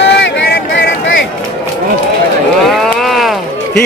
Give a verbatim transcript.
ที่